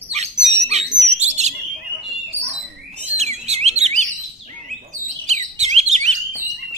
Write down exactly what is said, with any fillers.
(no speech)